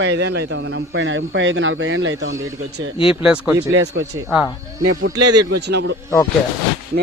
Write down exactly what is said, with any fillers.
ఐదు ఏళ్ళు అవుతా ఉంది, ముప్పై ముప్పై ఐదు నలభై ఏళ్ళు అవుతా ఉంది ఇటుకి వచ్చి, ఈ ప్లేస్ ఈ ప్లేస్ కి వచ్చి. నేను పుట్టలేదు ఇటుకి వచ్చినప్పుడు. ఓకే.